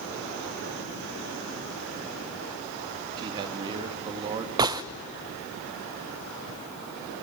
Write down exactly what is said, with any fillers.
He held near the Lord.